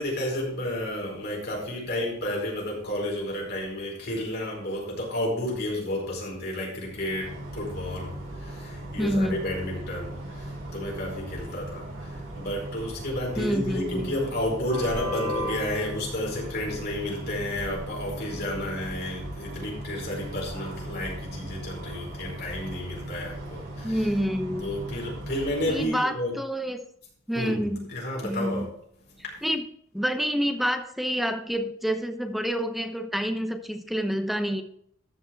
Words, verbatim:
देखा ऐसे अ, मैं काफ़ी टाइम पहले मतलब कॉलेज वगैरह टाइम में खेलना बहुत मतलब आउटडोर गेम्स बहुत पसंद थे लाइक क्रिकेट, फुटबॉल ये हुँ, सारे हुँ। बैडमिंटन तो मैं काफ़ी खेलता था। बट उसके बाद हुँ, धीरे-धीरे हुँ। क्योंकि अब आउटडोर जाना बंद हो गया है, उस तरह से फ्रेंड्स नहीं मिलते हैं, अब ऑफ़िस जाना है, इतनी ढेर सारी पर्सनल लाइफ़ की चीज़ें चल रही होती हैं, टाइम नहीं मिलता है आपको। हुँ, हुँ। तो फिर फिर मैंने नहीं, अभी बात अ, तो इस हुँ, हुँ, हुँ। हाँ, बताओ हुँ। आप? नहीं, बनी नहीं, बात सही है आपकी। जैसे-जैसे बड़े हो गए हैं तो टाइम इन सब चीज़ के लिए मिलता नहीं है।